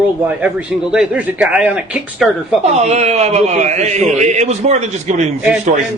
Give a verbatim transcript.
Worldwide every single day. There's a guy on a Kickstarter fucking. Oh, no, no, no, no, no, no. It, it was more than just giving him a few and, stories. And,